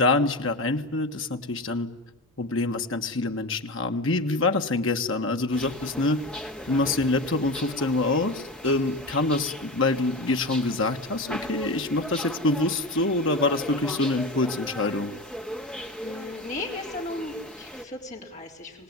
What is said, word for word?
da nicht wieder reinfindet, ist natürlich dann Problem, was ganz viele Menschen haben. Wie wie war das denn gestern? Also, du sagtest, ne, du machst den Laptop um fünfzehn Uhr aus. Ähm, kam das, weil du dir schon gesagt hast: „Okay, ich mache das jetzt bewusst so“, oder war das wirklich so 'ne Impulsentscheidung? Ne, gestern um vierzehn dreißig,